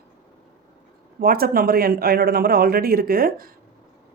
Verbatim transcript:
WhatsApp number என் என்னோட number already இருக்குது.